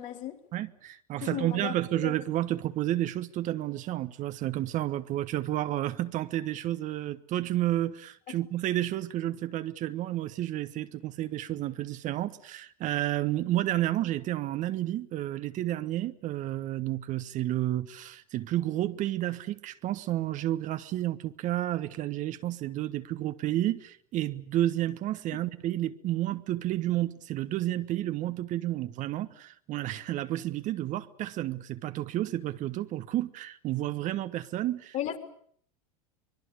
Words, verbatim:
Vas-y. Ouais. Alors ça tombe bien parce que je vais pouvoir te proposer des choses totalement différentes. Tu vois, c'est comme ça, on va pouvoir, tu vas pouvoir euh, tenter des choses. euh, toi, tu me, tu me conseilles des choses que je ne fais pas habituellement, et moi aussi, je vais essayer de te conseiller des choses un peu différentes. Euh, moi, dernièrement, j'ai été en Namibie euh, l'été dernier. Euh, donc, euh, c'est le, c'est le plus gros pays d'Afrique, je pense, en géographie, en tout cas, avec l'Algérie. Je pense que c'est deux des plus gros pays. Et deuxième point, c'est un des pays les moins peuplés du monde. C'est le deuxième pays le moins peuplé du monde. Donc vraiment, on a la, la possibilité de voir personne. Donc c'est pas Tokyo, c'est pas Kyoto pour le coup. On voit vraiment personne. Oui, là,